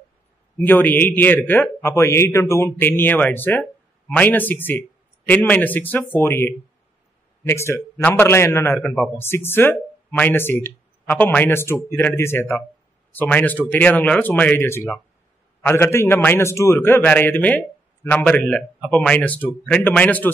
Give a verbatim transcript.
இங்க ஒரு எயிட் ஏ இருக்கு. அப்போ எயிட் டூ டென் ஏ ஆயிடுச்சு. மைனஸ் சிக்ஸ் ஏ, டென் மைனஸ் சிக்ஸ் ஃபோர் ஏ. நெக்ஸ்ட் நம்பர்லாம் என்னென்ன இருக்குன்னு பார்ப்போம். சிக்ஸ் மைனஸ் எயிட், அப்போ மைனஸ் டூ, இது ரெண்டுத்தையும் சேர்த்தா ஸோ மைனஸ் டூ. தெரியாதவங்களால சும்மா எழுதி வச்சுக்கலாம். அதுக்கடுத்து இங்க மைனஸ் டூ இருக்கு, வேற எதுவுமே நம்பர் இல்லை. அப்போ மைனஸ் டூ, ரெண்டு மைனஸ் டூ